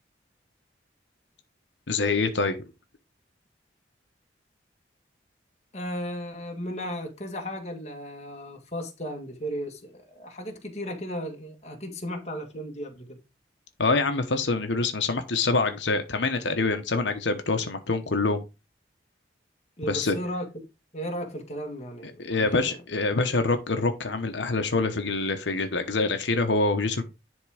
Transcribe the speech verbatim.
زي ايه طيب؟ آه، من كذا حاجة، فاست اند فيريوس، حاجات كتيرة كده. أكيد سمعت عن الأفلام دي قبل كده. اه يا عم، فاست اند فيوريوس انا سمعت السبع اجزاء، تمانية تقريبا، ثمان اجزاء بتوع سمعتهم كلهم. بس بس إيه رأيك إيه رأيك في الكلام يعني؟ يا باشا، أنت يا باشا الروك الروك عامل احلى شغل في ال... في الاجزاء الاخيره، هو وجيسون.